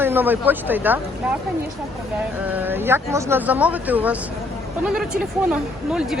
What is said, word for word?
Новою почтою, так? Да? Так, да, звісно, відправляємо. Як можна замовити у вас? По номеру телефона нуль дев'ять.